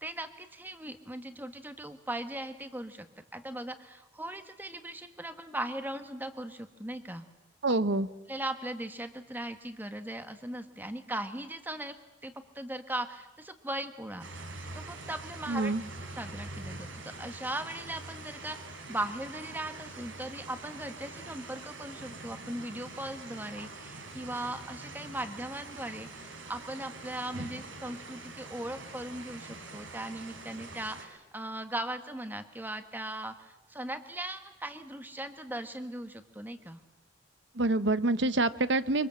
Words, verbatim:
ते नक्कीच हे वि म्हणजे छोटे-छोटे उपाय जे आहेत ते करू शकतात. आता बघा होळीचं सेलिब्रेशन पण आपण बाहेर राहून सुद्धा करू शकतो, नाही का? हो, हो. आपल्याला आपल्या देशातच राहायची गरज आहे असं नसते आणि काही जे सण आहेत ते फक्त जर का जसं बैलपोळा, तो फक्त आपल्या हं. महाराष्ट्रातच साजरा केला जातो. तर अशा वेळेला आपण जर का बाहेर जरी राहत असू, तरी आपण घरच्याशी संपर्क करू शकतो. आपण व्हिडिओ कॉल्सद्वारे किंवा असे काही माध्यमांद्वारे आपण आपल्या म्हणजे संस्कृतीची ओळख करून घेऊ शकतो. त्यानिमित्ताने त्या अ, गावाचं म्हणा किंवा त्या सणातल्या काही दृश्यांचं दर्शन घेऊ शकतो, नाही का? बरोबर. म्हणजे ज्या प्रकारे तुम्ही